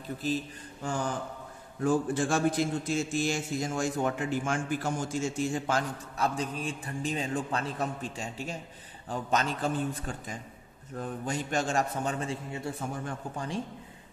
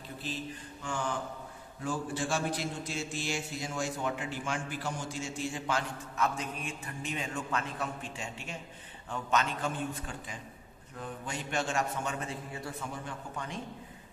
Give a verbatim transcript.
क्योंकि लोग जगह भी चेंज होती रहती है, सीजन वाइज वाटर डिमांड भी कम होती रहती है। जैसे पानी आप देखेंगे ठंडी में लोग पानी कम पीते हैं, ठीक है, पानी कम यूज़ करते हैं। वहीं पे अगर आप समर में देखेंगे तो समर में आपको पानी